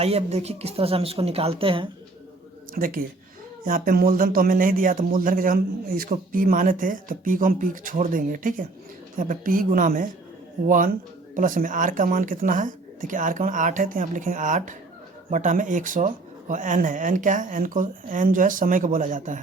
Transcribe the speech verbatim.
आइए अब देखिए किस तरह से हम इसको निकालते हैं। देखिए यहाँ पे मूलधन तो हमें नहीं दिया, तो मूलधन के जब हम इसको पी माने थे तो पी को हम पी छोड़ देंगे, ठीक है। तो यहाँ पे पी गुना में वन प्लस में आर का मान कितना है, देखिए आर का मान आठ है, तो यहाँ पे लिखेंगे आठ बटा में एक सौ, और एन है, एन क्या है, एन को एन जो है समय को बोला जाता है।